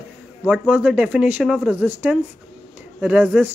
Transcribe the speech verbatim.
What was the definition of resistance? Resistance